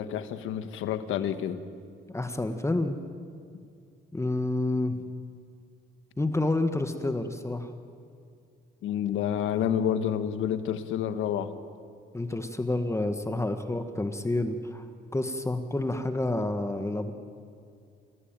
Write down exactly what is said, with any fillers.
لك احسن فيلم انت اتفرجت عليه كده. احسن فيلم. مم، ممكن اقول انترستيلر الصراحه. مم، ده عالمي برضه، انا بالنسبه لي انترستيلر روعه. انترستيلر الصراحه اخراج، تمثيل، قصه، كل حاجه من ابو.